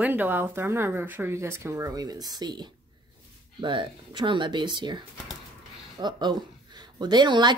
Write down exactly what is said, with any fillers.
window out there. I'm not real sure you guys can really even see, but I'm trying my best here. Uh-oh. Well, they don't like